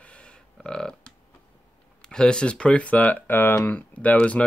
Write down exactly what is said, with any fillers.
Uh, so this is proof that um, there was no